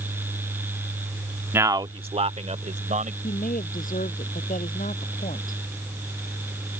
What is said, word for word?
Now he's laughing up his non- He may have deserved it, but that is not the point.